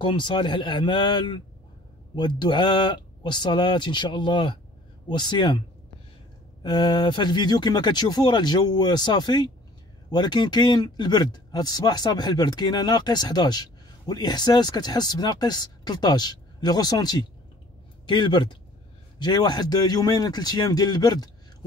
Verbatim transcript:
لكم صالح الأعمال والدعاء والصلاة إن شاء الله والصيام. آه في الفيديو كما كتشوفوا راه الجو صافي، ولكن كاين البرد. هذا الصباح صباح البرد كاينه ناقص حداش، والإحساس كتحس بناقص ثلاثطاش. لو غوسونتي كاين البرد، جاي واحد يومين ثلاث أيام ديال البرد